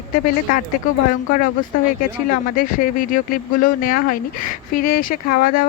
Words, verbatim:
দেখতে পেলে তার থেকেও ভয়ঙ্কর অবস্থা হয়ে গেছিলো আমাদের, সেই ভিডিও ক্লিপগুলোও নেওয়া হয়নি। ফিরে এসে খাওয়া দাওয়া